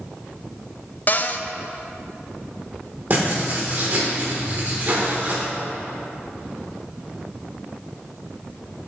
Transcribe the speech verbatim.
(no speech)